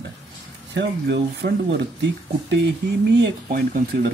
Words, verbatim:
ह्या वेव्हफ्रंट वरती कुठेही मी एक पॉइंट कन्सिडर